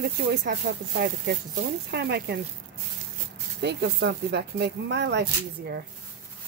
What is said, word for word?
that you always have help inside the kitchen. So anytime I can think of something that can make my life easier,